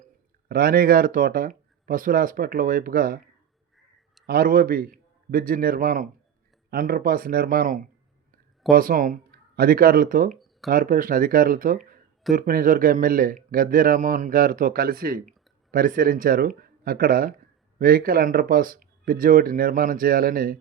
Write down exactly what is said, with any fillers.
రాణిగారి తోట పశువుల హాస్పిటల్ వైపుగా ఆర్ఓబి బ్రిడ్జి నిర్మాణం, అండర్ పాస్ నిర్మాణం కోసం అధికారులతో, కార్పొరేషన్ అధికారులతో తూర్పు నియోజకవర్గ ఎమ్మెల్యే గద్దె రామ్మోహన్ గారితో కలిసి పరిశీలించారు. అక్కడ వెహికల్ అండర్ పాస్ బ్రిడ్జి ఒకటి నిర్మాణం చేయాలని